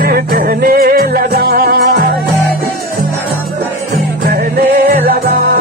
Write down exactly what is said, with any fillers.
कहने लगा